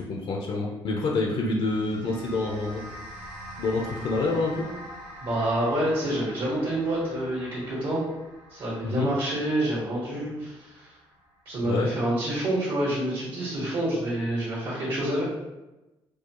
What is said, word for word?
Je comprends entièrement. Mais pourquoi t'avais prévu de te lancer dans, dans l'entrepreneuriat là, un peu? Bah ouais, tu sais, j'avais déjà monté une boîte euh, il y a quelques temps. Ça avait bien Mhm. marché, j'ai revendu. Ça m'avait Ouais. fait un petit fonds, tu vois. Et je me suis dit, ce fonds, je vais, je vais refaire quelque chose avec.